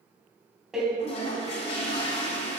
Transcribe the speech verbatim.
(no speech)